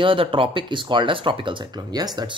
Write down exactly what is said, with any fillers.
Here the tropic is called as tropical cyclone. Yes, that's